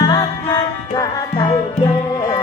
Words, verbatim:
(no speech)